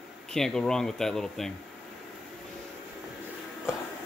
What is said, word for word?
Can't go wrong with that little thing.